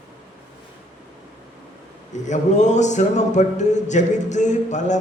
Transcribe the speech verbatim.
எவ்வளோ சிரமப்பட்டு ஜெபித்து பல